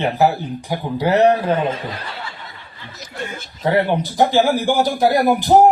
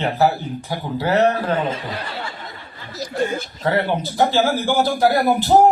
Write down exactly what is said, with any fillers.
yang ka in ka kun reng reng lo ko kare nom ka tiang ni dong chong tare nom chu